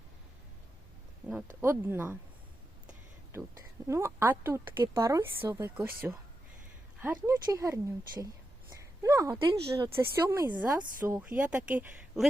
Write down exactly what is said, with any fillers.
От одна тут. Ну, а тут кипарисовик ось. Гарнючий, гарнючий. Ну, а один же, оце сьомий засох. Я таки